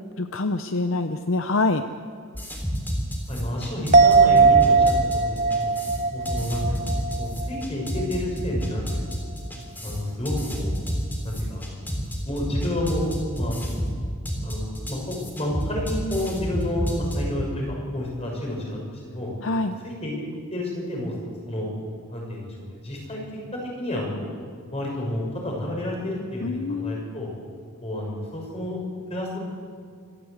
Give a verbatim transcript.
るかもしれないですね。はい。足を引っ張らないようにとおっしゃってたんですけど、もうそのなんていうか、ついていけてる時点でなんていうか、あのすごくこうなんていうか、もう自分はもうまああのまあ仮にこう自分の採用というか本質が注目したとしても、はい、ついていってる時点でもそのなんていうんでしょうね、実際結果的にはもう周りとも肩を並べられているっていうふうに考えると、こうあのそそのプラス